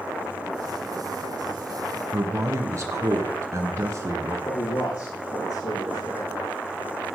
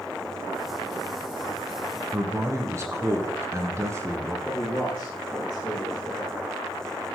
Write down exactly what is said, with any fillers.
Her body was cold and deathly white. Oh, yes.